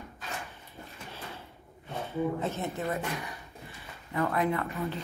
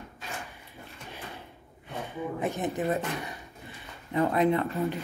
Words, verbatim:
I can't do it. No, I'm not going to.